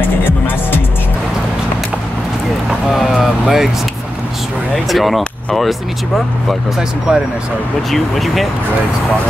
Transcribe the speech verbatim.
Uh, legs. What's going on? How are you? Nice to meet you, bro. Likewise. It's nice and quiet in there, so. What'd you, what'd you hit? Legs, quad.